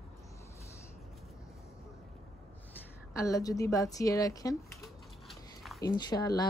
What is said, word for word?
আল্লাহ যদি বাঁচিয়ে রাখেন ইনশাআল্লাহ